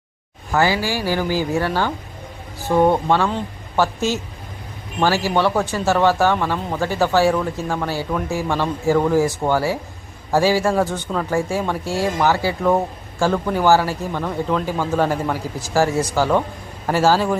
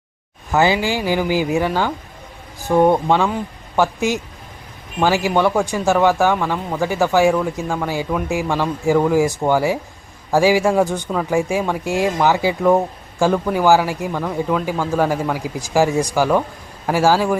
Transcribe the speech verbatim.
Hi అండి, నేను మీ Veeranna. So మనం పత్తి మనకి మొలక వచ్చిన తర్వాత మనం మొదటి దఫా ఎరువుల కింద మనం ఎటువంటి మనం ఎరువులు వేసుకోవాలి, అదేవిధంగా చూసుకున్నట్లయితే మనకి మార్కెట్లో కలుపు నివారణకి మనం ఎటువంటి మందులు అనేది మనకి పిచికారీ చేసుకోవాలో అనే దాని గురించి